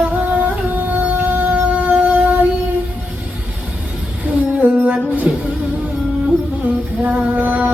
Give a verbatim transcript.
เพื่อนชิดครา